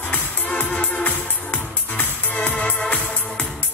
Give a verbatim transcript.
(no speech)